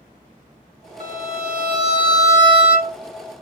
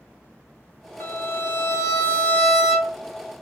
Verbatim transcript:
(no speech)